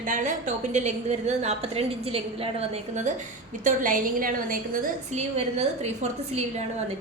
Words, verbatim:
ഇതാണ് ടോപ്പിൻ്റെ ലെങ്ത് വരുന്നത് നാൽപ്പത്തിരണ്ട് ഇഞ്ച് ലെങ്തിലാണ് വന്നേക്കുന്നത്. വിത്തൗട്ട് ലൈനിങ്ങിലാണ് വന്നേക്കുന്നത്. സ്ലീവ് വരുന്നത് ത്രീ ഫോർത്ത് സ്ലീവിലാണ് വന്നിട്ടുള്ളത്.